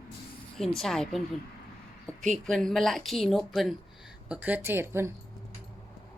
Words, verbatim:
ขึ้นฉ่ายเพิ่นพุ่นบักพริกเพิ่นมะละขี้นกเพิ่นบักเขือเทศเพิ่น